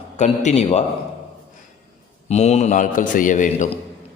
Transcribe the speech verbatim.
கண்டினியூவாக மூணு நாட்கள் செய்ய வேண்டும்.